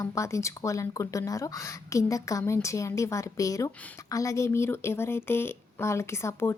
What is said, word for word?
సంపాదించుకోవాలనుకుంటున్నారో కింద కామెంట్ చేయండి వారి పేరు. అలాగే మీరు ఎవరైతే వాళ్ళకి సపోర్ట్